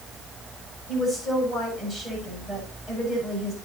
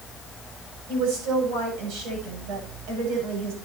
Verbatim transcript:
He was still white and shaken, but evidently his